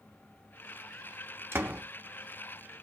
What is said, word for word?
(no speech)